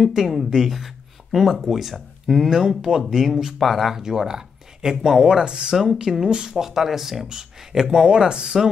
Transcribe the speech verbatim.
entender uma coisa, não podemos parar de orar. É com a oração que nos fortalecemos. É com a oração